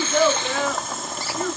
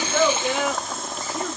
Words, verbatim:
Go, girl.